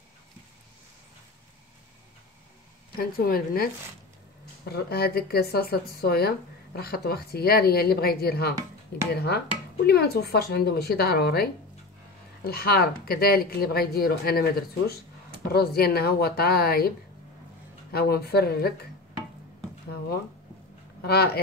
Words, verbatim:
هانتوما البنات هذيك صلصه الصويا راه خطوه اختياريه، اللي بغى يديرها يديرها واللي ما متوفرش عنده ماشي ضروري. الحار كذلك اللي بغى يديرو، انا ما درتوش. الرز ديالنا هو طايب، ها هو مفرك، ها هو رائع.